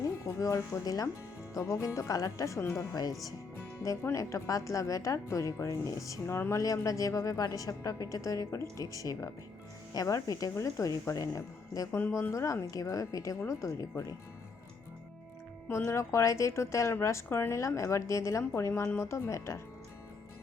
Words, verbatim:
খুবই অল্প দিলাম, তবুও কিন্তু কালারটা সুন্দর হয়েছে। দেখুন একটা পাতলা ব্যাটার তৈরি করে নিয়েছি। নর্মালি আমরা যেভাবে পাটিসাপটা পিঠে তৈরি করি ঠিক সেইভাবে এবার পিঠেগুলো তৈরি করে নেব। দেখুন বন্ধুরা আমি কিভাবে পিঠেগুলো তৈরি করি। বন্ধুরা কড়াইতে একটু তেল ব্রাশ করে নিলাম, এবার দিয়ে দিলাম পরিমাণ মতো ব্যাটার।